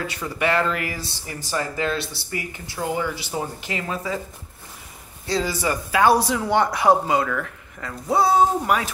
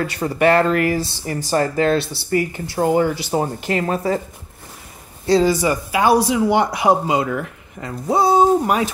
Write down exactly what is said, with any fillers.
for the batteries. Inside there is the speed controller, just the one that came with it. It is a thousand watt hub motor, and whoa, my